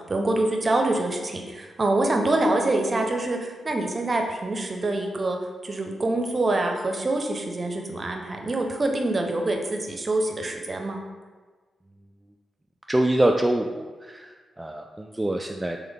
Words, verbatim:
不用过度去焦虑这个事情。嗯，我想多了解一下，就是那你现在平时的一个就是工作呀和休息时间是怎么安排？你有特定的留给自己休息的时间吗？周一到周五，呃，工作现在